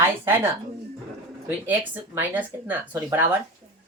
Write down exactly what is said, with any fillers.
आई है ना, फिर x माइनस कितना सॉरी बराबर